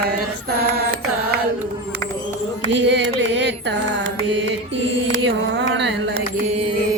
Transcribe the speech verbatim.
रस्ता चालू ये बेटा बेटी होने लगे।